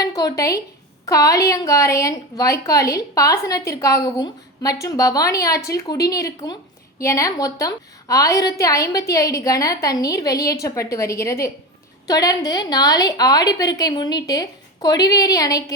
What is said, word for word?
கோட்டை காளியங்காரையன் வாய்க்காலில் பாசனத்திற்காகவும் மற்றும் பவானி ஆற்றில் குடிநீருக்கும் என மொத்தம் ஆயிரத்தி ஐம்பத்தி ஐந்து கன தண்ணீர் வெளியேற்றப்பட்டு வருகிறது. தொடர்ந்து நாளை ஆடிப்பெருக்கை முன்னிட்டு கொடிவேரி அணைக்கு